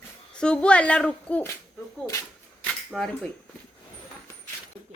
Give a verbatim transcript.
സുബു അല്ല റുക്കു റുക്കു മാറിപ്പോയി.